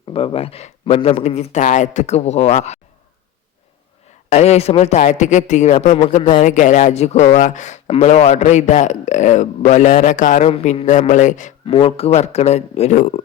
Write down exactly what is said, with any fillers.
നമുക്ക് ഇനി താഴത്തേക്ക് പോവാം. അത് നമ്മൾ താഴത്തേക്ക് എത്തിക്കണം. അപ്പോൾ നമുക്ക് നേരെ ഗരാജിൽ പോവാം. നമ്മൾ ഓർഡർ ചെയ്ത ബൊലേറോ കാറും പിന്നെ നമ്മൾ മോൾക്ക് വർക്കണ ഒരു